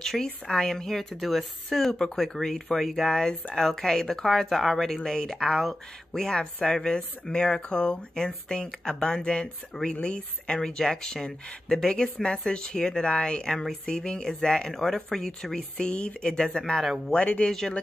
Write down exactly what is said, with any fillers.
Latrice, I am here to do a super quick read for you guys. Okay, the cards are already laid out. We have service, miracle, instinct, abundance, release, and rejection. The biggest message here that I am receiving is that in order for you to receive, it doesn't matter what it is you're looking